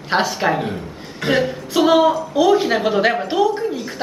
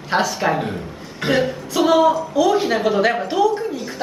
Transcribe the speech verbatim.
確かに、うん、その大きなことでやっぱ遠くに行く